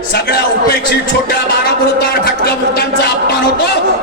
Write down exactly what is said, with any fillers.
सगळ्या उपेक्षित छोट्या बारा बुरुतार फटका मुक्तांचा अपमान होतो।